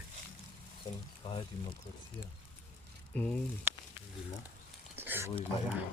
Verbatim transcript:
Dann behalte ich mal kurz hier. Mhm. Hol ich mal.